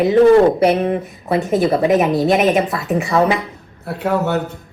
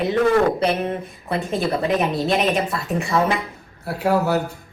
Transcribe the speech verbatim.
เป็นลูกเป็นคนที่เคยอยู่กับเบอร์เดอร์อย่างนี้มีอะไรอยากจะฝากถึงเขาไหมถ้าเข้ามา